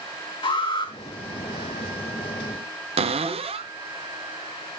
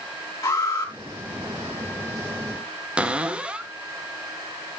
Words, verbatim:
(no speech)